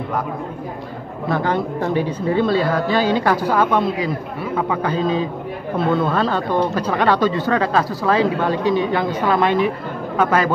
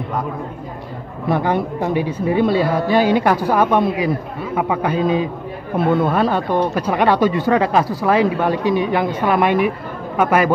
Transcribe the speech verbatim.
Nah, Kang, Kang Deddy sendiri melihatnya ini kasus apa mungkin? Hmm? Apakah ini pembunuhan atau kecelakaan atau justru ada kasus lain di balik ini yang selama ini apa heboh?